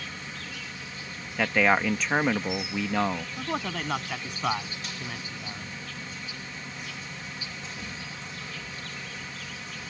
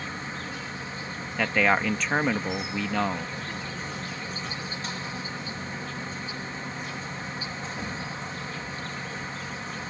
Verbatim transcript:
That they are interminable, we know. Of course I did not check the sky.